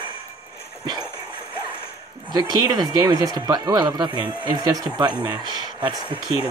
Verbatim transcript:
The key to this game is just to button. Oh, I leveled up again. Is just to button mash. That's the key to